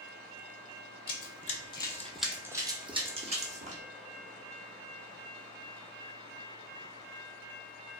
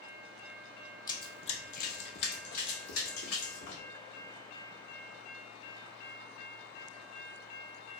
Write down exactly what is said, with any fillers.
(no speech)